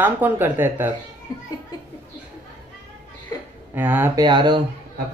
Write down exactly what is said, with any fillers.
काम कौन करता है तब? यहाँ पे आरो